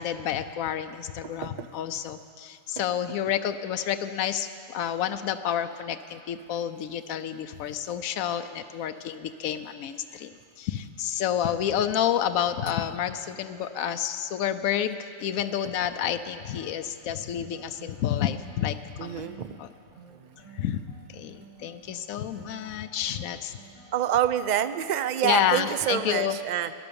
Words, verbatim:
by acquiring Instagram also. So he recog- was recognized uh, one of the power of connecting people digitally before social networking became a mainstream. So uh, we all know about uh, Mark Zuckerberg, uh, Zuckerberg, even though that I think he is just living a simple life like common Mm-hmm. people. Okay, thank you so much. That's Oh, are we then? Yeah, yeah. thank you so Thank you. much. Uh,